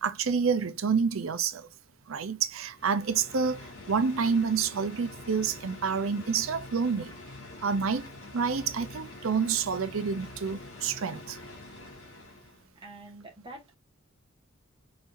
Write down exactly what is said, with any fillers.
actually you're returning to yourself, right? And it's the one time when solitude feels empowering instead of lonely. A night ride, I think, turns solitude into strength. And that